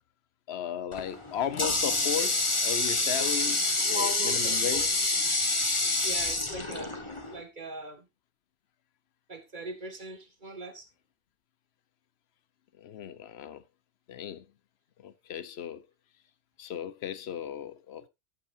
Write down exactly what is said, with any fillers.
uh, like almost a fourth of your salary or minimum wage. Yeah, it's like a like a like thirty percent more or less. Mm, wow, dang. Okay, so so okay, so